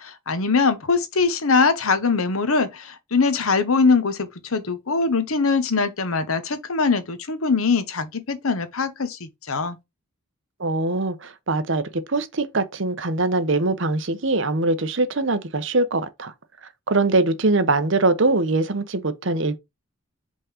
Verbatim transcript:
아니면 포스트잇이나 작은 메모를 눈에 잘 보이는 곳에 붙여두고 루틴을 지날 때마다 체크만 해도 충분히 자기 패턴을 파악할 수 있죠. 어, 맞아. 이렇게 포스트잇 같은 간단한 메모 방식이 아무래도 실천하기가 쉬울 것 같아. 그런데 루틴을 만들어도 예상치 못한 일